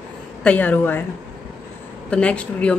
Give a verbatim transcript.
तैयार हुआ है। तो नेक्स्ट वीडियो